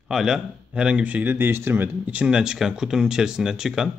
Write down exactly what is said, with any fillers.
Hala herhangi bir şekilde değiştirmedim. İçinden çıkan, kutunun içerisinden çıkan